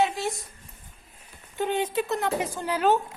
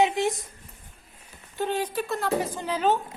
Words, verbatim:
Elvis, tuloy ko na personalo.